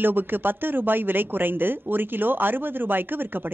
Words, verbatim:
கிலோவுக்கு பத்து ரூபாய் விலை குறைந்து ஒரு கிலோ அறுபது ரூபாய்க்கு விற்கப்படுகிறது.